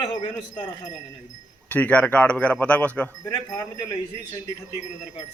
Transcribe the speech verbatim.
ਹੋ ਗਏ ਇਹਨੂੰ ਸਤਾਰਾਂ ਅਠਾਰਾਂ ਦਿਨ। ਠੀਕ ਹੈ, ਰਿਕਾਰਡ ਵਗੈਰਾ ਪਤਾ ਕੁਛ? ਵੀਰੇ ਫਾਰਮ 'ਚ ਲਈ ਸੀ ਸੈਂਤੀ ਅਠੱਤੀ ਕਿਲੋ ਦਾ ਰਿਕਾਰਡ।